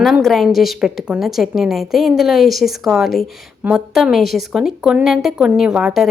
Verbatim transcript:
మనం గ్రైండ్ చేసి పెట్టుకున్న చట్నీని అయితే ఇందులో వేసేసుకోవాలి. మొత్తం వేసేసుకొని కొన్ని అంటే కొన్ని వాటర్